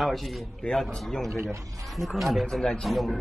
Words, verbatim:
拿回去，不要急用这个，那边正在急用。